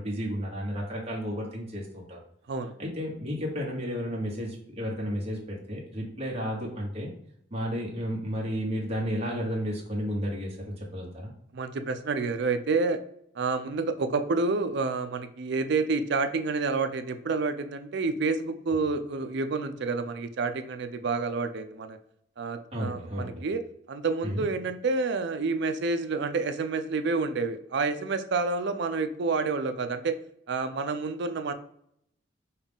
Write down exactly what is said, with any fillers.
బిజీగున్నారా అని రకరకాలుగా over think చేస్తూ ఉంటారు. అవును. అయితే మీకెప్పుడైనా మీరెవరైనా మెసేజ్ ఎవరికైనా మెసేజ్ పెడితే రిప్లై రాదు అంటే మరి ఆహ్, మరి మీరు దాన్ని ఎలాగ అర్థం చేసుకొని ముందడుగేశారో చెప్పగలుగుతారా? మంచి ప్రశ్న అడిగారు. అయితే ఆహ్, ముందుగా ఒకప్పుడు ఆహ్, మనకి ఏదైతే ఈ చాటింగ్ అనేది అలవాటయింది. ఎప్పుడు అలవాటయిందంటే ఈ ఫేస్‌బుక్ యుగం నుంచే కదా! మనకి చాటింగ్ అనేది బాగా అలవాటయింది. మన ఆహ్, ఆహ్, అవునండి. అవునండి. మనకి అంతకుముందు హ్మ్. ఏంటంటే ఈ మెసేజ్‌లు అంటే ఎస్ఎంఎస్‌లు ఇవే ఉండేవి. ఆ ఎస్ఎంఎస్ కాలంలో మనం ఎక్కువ వాడేవాళ్ళం కాదు. అంటే ఆహ్, మన ముందున్న మన